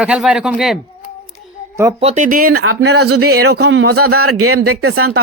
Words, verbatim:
খেলবা এরকম গেম। তো প্রতিদিন আপনারা যদি এরকম মজাদার গেম দেখতে চান